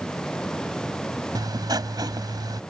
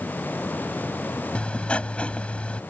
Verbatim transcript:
(no speech)